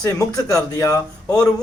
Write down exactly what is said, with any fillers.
से मुक्त कर दिया और वो